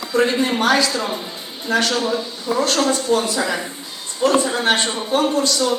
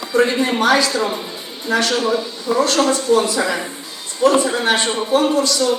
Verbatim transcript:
провідним майстром нашого хорошого спонсора, спонсора нашого конкурсу